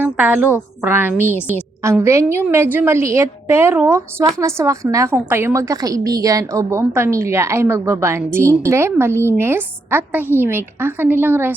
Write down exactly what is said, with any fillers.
talo, promise. Ang venue medyo maliit pero swak na swak na kung kayo magkakaibigan o buong pamilya ay magbabanding. Simple, malinis at tahimik ang kanilang restaurant.